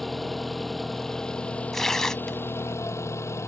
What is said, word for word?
(no speech)